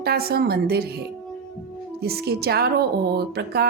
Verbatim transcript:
छोटा सा मंदिर है जिसके चारों ओर प्रकाश